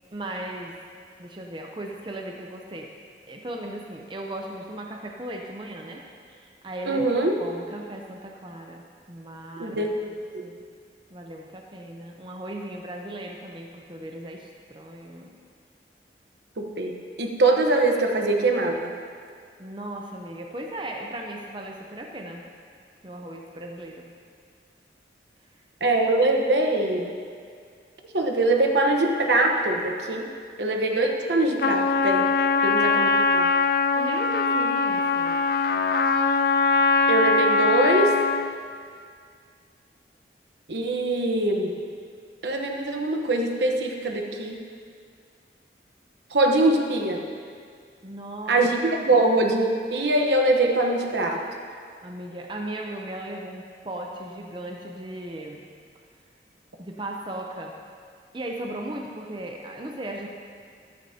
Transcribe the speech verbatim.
Mas, deixa eu ver, ó, coisas que eu levei pra você. Pelo menos assim, eu gosto muito de tomar café com leite de manhã, né? Aí eu uhum. como um café Santa Clara. Mas valeu muito a pena. Um arrozinho brasileiro também, porque o deles é estranho. Super. E todas as vezes que eu fazia, queimava. Nossa, amiga, pois é, pra mim isso valeu super a pena. O arroz brasileiro. É, eu levei. O que, que eu levei? Eu levei pano de prato aqui. Eu levei dois panos de prato. Peraí, eu não sei como. Eu levei dois. E eu levei mais alguma coisa específica daqui. Rodinho de pia. Nossa. A gente levou rodinho de pia e eu levei pano de prato. Amiga, a minha mulher levou um pote gigante de, de paçoca. E aí sobrou muito, porque, eu não sei, a gente,